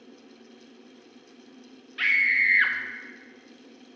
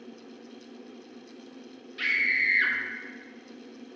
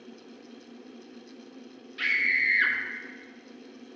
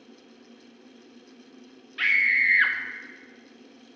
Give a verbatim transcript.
(no speech)